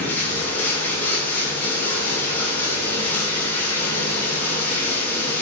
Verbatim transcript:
(no speech)